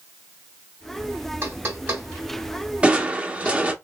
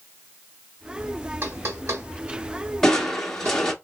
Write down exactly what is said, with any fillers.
(no speech)